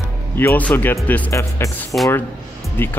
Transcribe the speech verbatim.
You also get this F X four decal